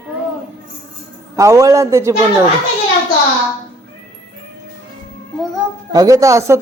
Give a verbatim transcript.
आवडला त्याची पण अगं तर असं